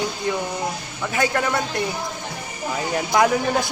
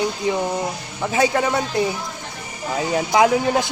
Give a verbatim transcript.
Thank you. Mag-hi ka naman, te. Ayan, follow nyo na siya.